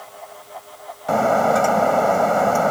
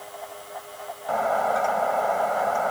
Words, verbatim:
(no speech)